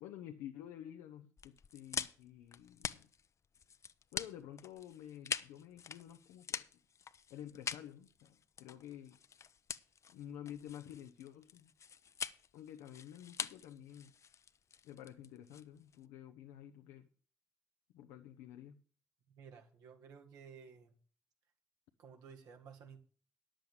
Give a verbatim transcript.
bueno, mi estilo de vida, no, este, y, bueno, de pronto me, yo me inclino más como que el empresario, ¿no? O sea, creo que un ambiente más silencioso, aunque también el músico también me parece interesante, ¿no? ¿Tú qué opinas ahí? ¿Tú qué, por cuál te inclinarías? Mira, yo creo que, como tú dices, ambas son